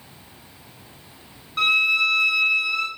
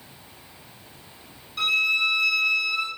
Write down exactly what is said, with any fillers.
(no speech)